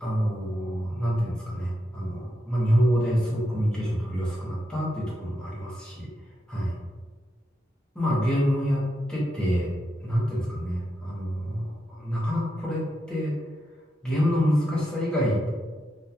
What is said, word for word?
あの、なんていうんですかね、あの、まあ、日本語ですごくコミュニケーション取りやすくなったっていうところもありますし、はい。まあ、ゲームやってて、なんていうんですかね、あの、なかなかこれって、ゲームの難しさ以外